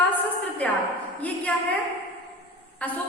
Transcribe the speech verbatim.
शस्त्र त्याग, ये क्या है? अशोक